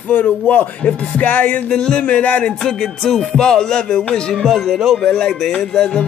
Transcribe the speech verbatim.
for the wall. If the sky is the limit, I done took it too far. Love it when she bust it open like the insides of